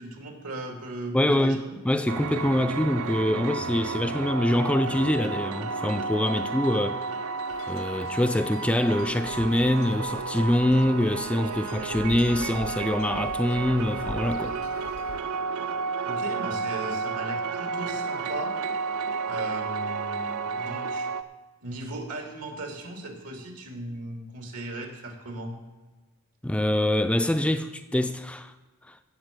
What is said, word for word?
Que tout le monde peut la peut Ouais, peut ouais, ouais. télécharger? Ouais, c'est complètement gratuit donc heu, en vrai, c'est c'est vachement bien. Mais je vais encore l'utiliser là d'ailleurs, hein, pour faire mon programme et tout, heu heu, tu vois, ça te cale, heu, chaque semaine, heu, sortie longue, heu, séance de fractionné, séance allure marathon, heu, enfin voilà quoi. OK, bah, c'est ça m'a l'air plutôt sympa. Hem, donc niveau alimentation, cette fois-ci, tu me conseillerais de faire comment? Heu, bah, ça déjà, il faut que tu testes.